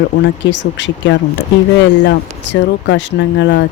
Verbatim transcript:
ഉണക്കി സൂക്ഷിക്കാറുണ്ട്. ഇവയെല്ലാം ചെറു കഷ്ണങ്ങളാക്കി